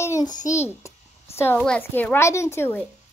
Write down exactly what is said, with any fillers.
and seek. So let's get right into it.